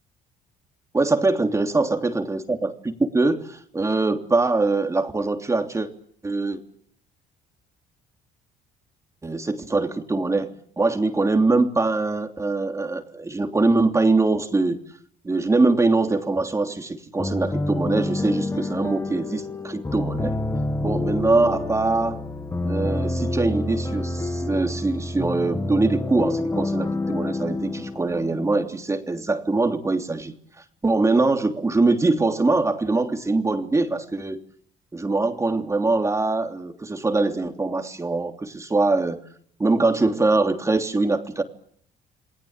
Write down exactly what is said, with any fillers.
Ouais, ça peut être intéressant, ça peut être intéressant parce que plutôt que euh, par euh, la conjoncture actuelle, euh, cette histoire de crypto-monnaie, moi je m'y connais même pas, un, un, un, je ne connais même pas une once de, de je n'ai même pas une once d'informations sur ce qui concerne la crypto-monnaie. Je sais juste que c'est un mot qui existe, crypto-monnaie. Bon, maintenant, à part euh, si tu as une idée sur, sur, sur euh, donner des cours en ce qui concerne la crypto-monnaie, ça veut dire que tu connais réellement et tu sais exactement de quoi il s'agit. Bon, maintenant, je, je me dis forcément rapidement que c'est une bonne idée parce que je me rends compte vraiment là, euh, que ce soit dans les informations, que ce soit, euh, même quand tu fais un retrait sur une application,